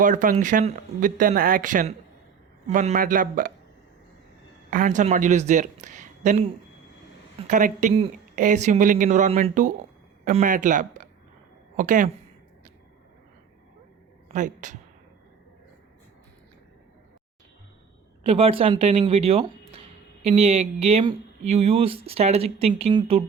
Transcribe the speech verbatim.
word function with an action. One MATLAB hands-on module is there. Then connecting a Simulink environment to a MATLAB. Okay, right. Rewards and training video. In a game, you use strategic thinking to